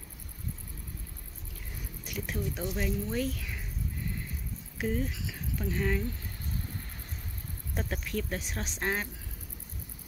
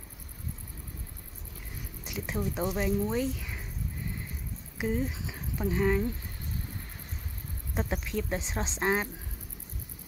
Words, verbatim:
lịch thư tàu về muối cứ bằng hàng tất tập hiệp để sửa sát